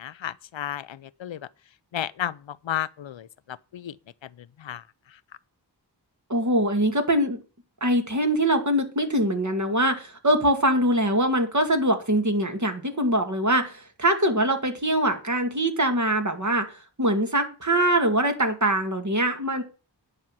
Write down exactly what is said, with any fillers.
งี้ยค่ะใช่อันเนี้ยก็เลยแบบแนะนำมากๆเลยสำหรับผู้หญิงในการเดินทางอะค่ะโอ้โฮอันนี้ก็เป็นไอเทมที่เราก็นึกไม่ถึงเหมือนกันนะว่าเออพอฟังดูแล้วอะมันก็สะดวกจริงๆอะอย่างที่คุณบอกเลยว่าถ้าเกิดว่าเราไปเที่ยวอะการที่จะมาแบบว่าเหมือนซักผ้าหรือว่าอะไรต่างๆเหล่าเนี้ยมัน